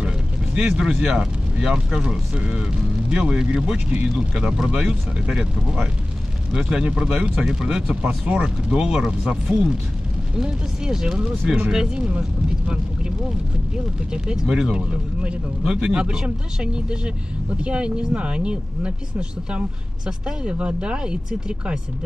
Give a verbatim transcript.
Здесь, друзья, я вам скажу, белые грибочки идут, когда продаются, это редко бывает, но если они продаются, они продаются по сорок долларов за фунт. Ну это свежие, в русском магазине можно купить банку грибов, хоть белых, хоть опять маринованных. маринованных. Это не а то. Причем, знаешь, они даже, вот я не знаю, они написано, что там в составе вода и цитрик асид.